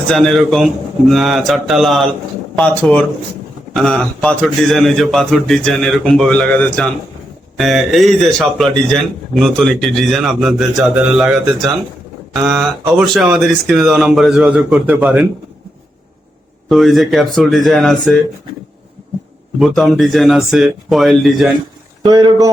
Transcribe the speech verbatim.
চান এরকম চারটা লাল পাথর পাথর ডিজাইন, এই যে পাথর ডিজাইন এরকম ভাবে লাগাতে চান, এই যে শাপলা ডিজাইন নতুন একটি ডিজাইন আপনাদের চাদরে লাগাতে চান, অবশ্যই আমাদের স্ক্রিনে দেওয়া নম্বরে যোগাযোগ করতে পারেন। তো এই যে ক্যাপসুল ডিজাইন আছে, বোতাম ডিজাইন আছে, কয়েল ডিজাইন, তো এরকম